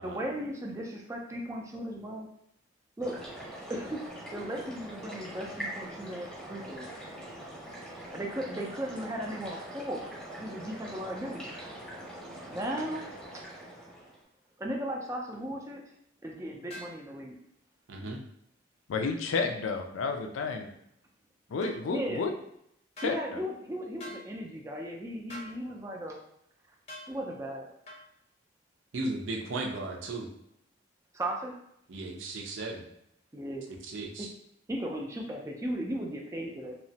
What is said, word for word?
The way they used to disrespect three-point shooters, bro. Look, the Lakers used to bring the best three-point shooter at three point. And they couldn't, they couldn't even have anyone on the floor. He was a defensive liability. Now, a nigga like Sasha Vujacic is getting big money in the league. Mm-hmm. But he checked though. That was the thing. What? What? Yeah. What? Yeah, he, he, he was an energy guy. Yeah, he, he he was like a. He wasn't bad. He was a big point guard too. Sasha? Yeah, he was six seven. Yeah. Six six. He, he could really shoot that pitch. He would he would get paid for that.